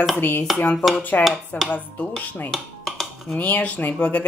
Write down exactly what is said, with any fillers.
разрезе. Он получается воздушный, нежный, благодаря